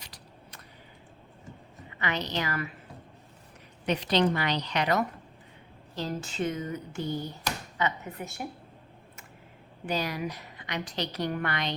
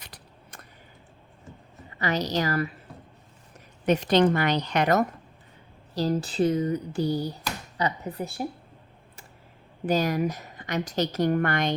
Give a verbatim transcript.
I am lifting my heddle into the up position. Then I'm taking my